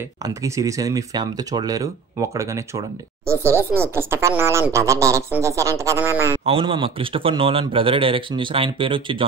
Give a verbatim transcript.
అందుకే ఈ సిరీస్ అనేది మీ ఫ్యామిలీతో చూడలేరు, ఒక్కడగానే చూడండి. ఈ సిరీస్ ని క్రిస్టోఫర్ నోలాన్ బ్రదర్ డైరెక్షన్ చేశారంట కదా మామ? అవును మామ, క్రిస్టోఫర్ నోలాన్ బ్రదర్ డైరెక్షన్ చేశారు. ఆయన పేరు వచ్చి